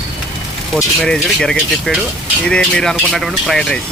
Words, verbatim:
కొత్తిమీర వేసాడు, గెరగె తిప్పాడు. ఇదే మీరు అనుకున్నటువంటి ఫ్రైడ్ రైస్.